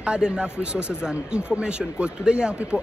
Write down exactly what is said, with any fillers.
add enough resources and information, because today young people